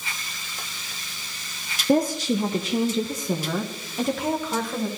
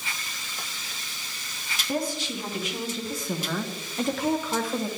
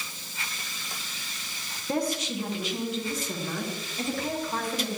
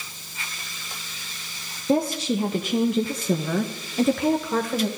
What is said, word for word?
This she had to change into silver and to pay a card for the